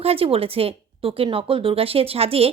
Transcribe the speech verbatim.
মুখার্জি বলেছে, তোকে নকল দুর্গা সেজ সাজিয়ে